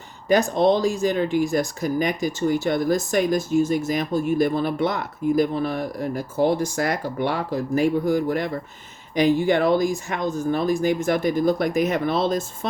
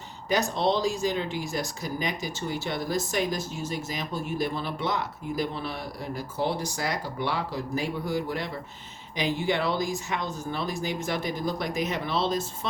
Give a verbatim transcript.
That's all these energies that's connected to each other. Let's say, let's use an example. You live on a block. You live on a, in a cul-de-sac, a block, or neighborhood, whatever. And you got all these houses and all these neighbors out there that look like they having all this fun.